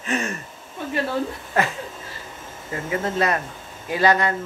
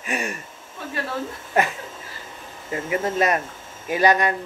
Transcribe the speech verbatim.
Pag ganon. Yan, ganon lang. Kailangan